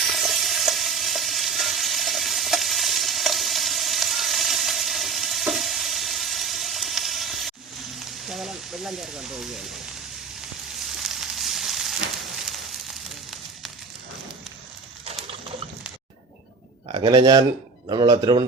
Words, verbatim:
ശകലം വെള്ളം ചേർക്കാൻ പോവുകയാണ്. അങ്ങനെ ഞാൻ നമ്മളെ തിരുവനന്തപുരം